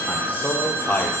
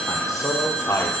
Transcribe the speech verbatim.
and so five.